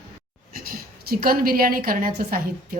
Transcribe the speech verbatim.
chicken biryani करण्याचं साहित्य: